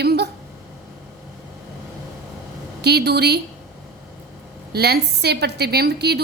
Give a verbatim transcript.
बिंब की दूरी, लेंस से प्रतिबिंब की दूरी